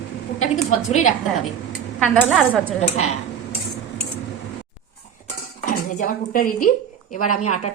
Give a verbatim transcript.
পুরটা কিন্তু ঝরঝরেই রাখতে হবে, ঠান্ডা হলে আরো ঝরঝরে। হ্যাঁ, এই যে আমার পুরটা রেডি। এবার আমি আটা